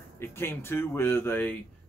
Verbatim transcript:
It came to with a